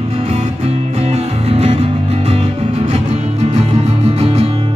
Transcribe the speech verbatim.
(no speech)